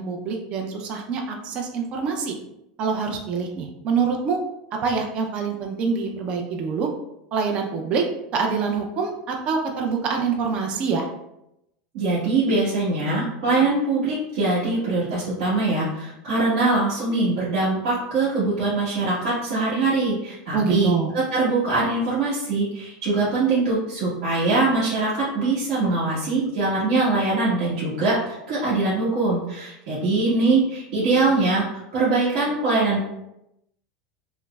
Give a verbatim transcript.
publik dan susahnya akses informasi. Kalau harus pilih nih, menurutmu apa ya yang paling penting diperbaiki dulu? Pelayanan publik, keadilan hukum, atau keterbukaan informasi ya? Jadi biasanya pelayanan publik jadi prioritas utama ya, karena langsung nih berdampak ke kebutuhan masyarakat sehari-hari. Oh gitu. Tapi keterbukaan informasi juga penting tuh supaya masyarakat bisa mengawasi jalannya layanan dan juga keadilan hukum. Jadi ini idealnya perbaikan pelayanan